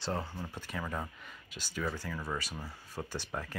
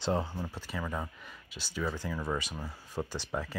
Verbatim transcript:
So I'm going to put the camera down, just do everything in reverse. I'm going to flip this back in.